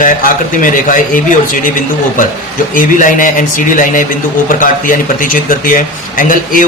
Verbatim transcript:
आकृति में रेखाएं ए बी और सी डी बिंदु ओ पर, जो ए बी लाइन है एंड सी डी लाइन है बिंदु ओ पर काटती है यानी प्रतिच्छेद करती है। Angle A